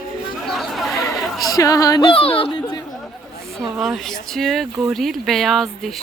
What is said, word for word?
Şahanesin anneciğim. Savaşçı goril beyaz diş.